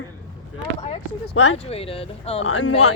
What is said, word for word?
Um, I actually just graduated. Um, in May.